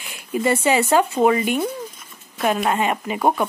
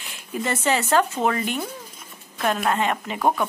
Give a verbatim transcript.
इधर से ऐसा फोल्डिंग करना है अपने को कपड़े